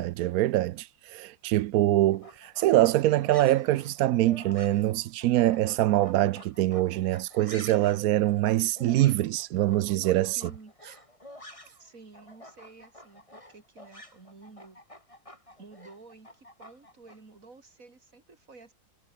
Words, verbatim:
É verdade. Tipo, sei lá, só que naquela época justamente, né, não se tinha essa maldade que tem hoje, né? As coisas elas eram mais livres, vamos dizer assim. Sim, sim, eu não sei assim por que que, né, o mundo mudou, em que ponto ele mudou, se ele sempre foi assim.